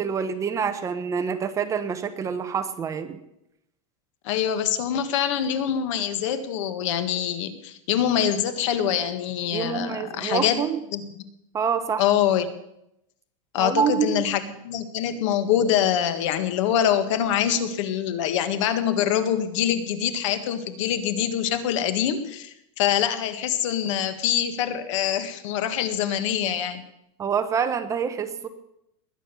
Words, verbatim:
الوالدين عشان نتفادى المشاكل اللي حاصلة يعني. ايوه بس هما فعلا ليهم مميزات، ويعني ليهم مميزات حلوة يعني ليهم مميز آه، حاجات. واصلا اه صح. اه اه اعتقد ان ممكن. الحاجات لو كانت موجودة، يعني اللي هو لو كانوا عايشوا في ال... يعني بعد ما جربوا الجيل الجديد، حياتهم في الجيل الجديد وشافوا القديم، فلا هيحسوا ان في فرق آه، مراحل زمنية يعني. هو فعلا ده هيحسه